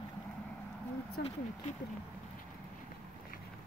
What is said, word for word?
I want something to keep it in.